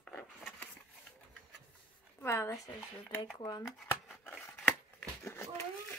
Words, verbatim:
Wow, this is a big one.